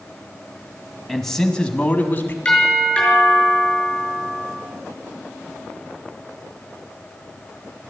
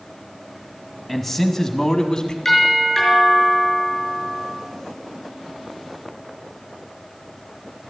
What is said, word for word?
And since his motive was pure,